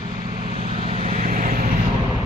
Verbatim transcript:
(no speech)